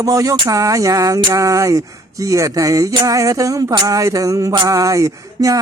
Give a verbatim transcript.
บ่ยกขาอย่างยายเจียดให้ยายถึงพายถึงพาย